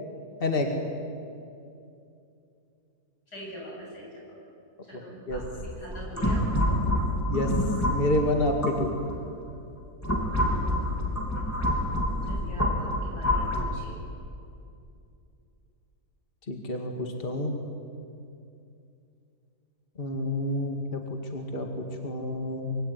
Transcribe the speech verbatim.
N x. सही जवाब है, सही जवाब। चलो यस एक खाना हो गया। यस मेरे वन आपके टू। चलिए आप आपकी बारी पूछिए। ठीक है मैं पूछता हूँ। क्या पूछूं क्या पूछूं